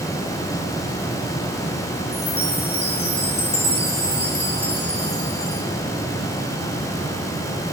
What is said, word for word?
(no speech)